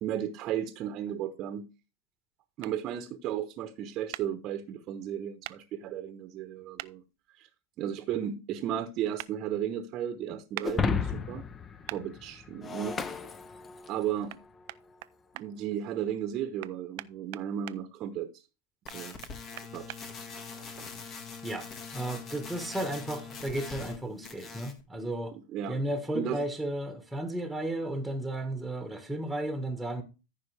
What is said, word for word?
mehr Details können eingebaut werden. Aber ich meine, es gibt ja auch zum Beispiel schlechte Beispiele von Serien, zum Beispiel Herr der Ringe-Serie oder so. Also ich bin, ich mag die ersten Herr der Ringe-Teile, die ersten drei, sind super. Hobbit ist schön. Aber die Herr der Ringe-Serie war meiner Meinung nach komplett äh, falsch. Ja, äh, das, das ist halt einfach, da geht es halt einfach ums Geld, ne? Also ja. Die haben eine erfolgreiche Fernsehreihe und dann sagen sie, oder Filmreihe und dann sagen